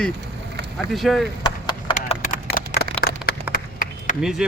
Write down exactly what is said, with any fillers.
अतिशय मी जे